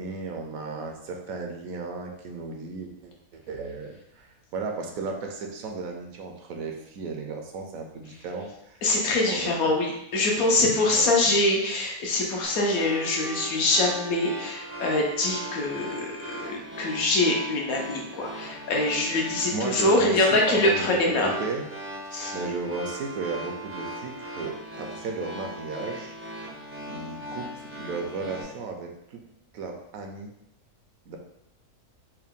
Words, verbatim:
et on a un certain lien qui nous lie. Et voilà, parce que la perception de l'amitié entre les filles et les garçons, c'est un peu différent. C'est très différent, oui. Je pense c'est pour ça Ouais. j'ai c'est pour ça j'ai je me suis jamais euh, dit que que j'ai une amie quoi. Euh, je le disais Moi, je toujours, vois il y en aussi a qui le pareil de mon prenaient mal. côté, mais je vois aussi qu'il y a beaucoup de filles qui, après leur mariage, ils coupent leur relation avec toute leur amie